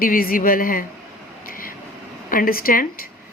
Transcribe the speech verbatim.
Divisible है। Understand?